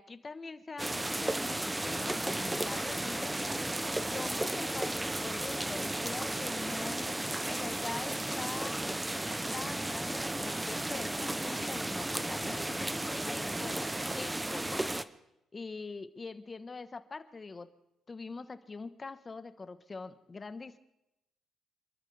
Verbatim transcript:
Aquí también se da mucho el caso de que en el lado indígena somos el país con diferencia que no se da esta, esta gran representación femenina. Hay mujeres y, y entiendo esa parte, digo, tuvimos aquí un caso de corrupción grandísimo.